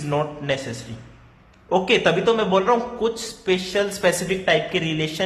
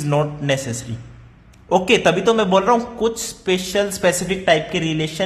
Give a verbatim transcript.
Not necessary. Okay, तभी तो मैं बोल रहा हूं कुछ स्पेशल स्पेसिफिक टाइप के रिलेशन